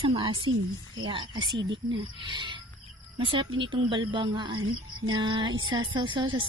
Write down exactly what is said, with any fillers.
sa maasim, kaya acidic na. Masarap din itong balbangaan na isasawsaw sa